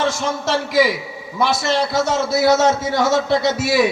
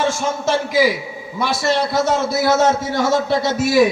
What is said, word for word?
সন্তানকে মাসে এক হাজার দুই হাজার তিন হাজার টাকা দিয়ে